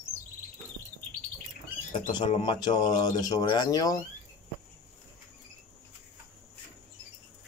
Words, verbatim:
Estos son los machos de sobreaño.